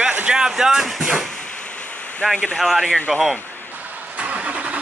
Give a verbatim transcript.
Got the job done. Now I can get the hell out of here and go home.